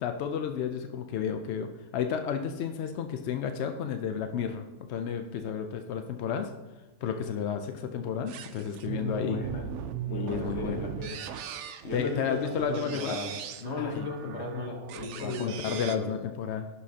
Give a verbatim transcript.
sea, todos los días yo sé como que veo, que veo. Ahorita, ahorita estoy, ¿sabes? Con que estoy enganchado con el de Black Mirror. Otra vez me empiezo a ver otra vez todas las temporadas, por lo que se le da sexta temporada. Entonces estoy viendo ahí. Y es muy buena. ¿Te, ¿Te has visto la última temporada? No, la última temporada no la voy a contar de la última temporada.